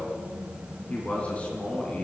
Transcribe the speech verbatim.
He was a small